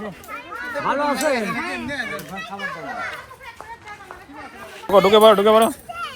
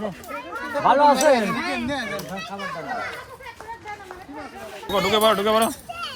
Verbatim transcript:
ভালো আছেন? ঢুকে পড়ো ঢুকে পড়ো